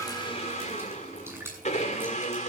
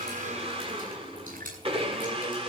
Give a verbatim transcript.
(no speech)